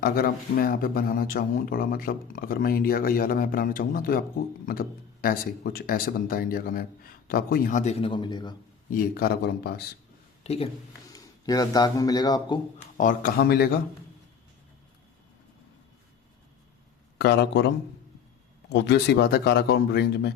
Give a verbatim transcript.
अगर आप मैं यहाँ पे बनाना चाहूँ थोड़ा मतलब अगर मैं इंडिया का ये वाला मैप बनाना चाहूँ ना तो आपको मतलब ऐसे कुछ ऐसे बनता है इंडिया का मैप। तो आपको यहाँ देखने को मिलेगा ये काराकोरम पास, ठीक है, ये लद्दाख में मिलेगा आपको। और कहाँ मिलेगा? काराकोरम, ऑब्वियस सी बात है काराकोरम रेंज में।